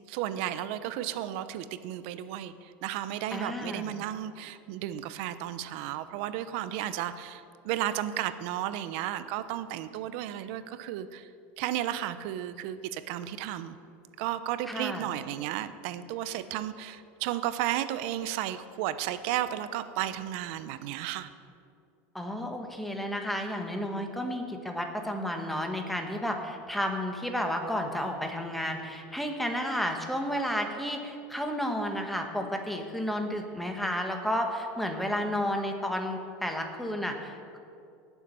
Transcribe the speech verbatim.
ส่วนใหญ่แล้วเลย ก็คือชงแล้วถือติดมือไปด้วยนะคะ ไม่ได้อแบบ ไม่ได้มาา นั่งดื่มกาแฟตอนเช้า เพราะว่าด้วยความที่อาจจะเวลาจำกัดเนาะ อะไรอย่างเงี้ย ก็ต้องแต่งตัวด้วยอะไรด้วย ก็คือแค่เนี้ยแหละค่ะ คือ คือกิจกรรมที่ทำ ก็ ก็ค่รีบ ๆ หน่อย ะ อะไรอย่างเงี้ย แต่งตัวเสร็จทำ ชงกาแฟให้ตัวเอง ใส่ขวด ใส่แก้วไป แล้วก็ไปทำงาน แบบเนี้ยค่ะ อ๋อ โอเคเลยนะคะ อย่างน้อย ๆ ก็มีกิจวัตรประจำวันเนาะ ในการที่แบบทำที่แบบว่าก่อนจะออกไปทำงาน ถ้าอย่างงั้นน่ะค่ะ ช่วงเวลาที่เข้านอนน่ะค่ะ ปกติคือนอนดึกไหมคะ? แล้วก็เหมือนเวลานอนในตอนแต่ละคืนน่ะ